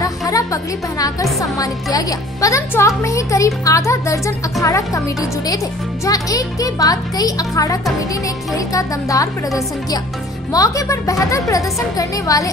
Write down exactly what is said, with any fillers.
हरा पगड़ी पहनाकर सम्मानित किया गया। पदम चौक में ही करीब आधा दर्जन अखाड़ा कमेटी जुटे थे, जहां एक के बाद कई अखाड़ा कमेटी ने खेल का दमदार प्रदर्शन किया। मौके पर बेहतर प्रदर्शन करने वाले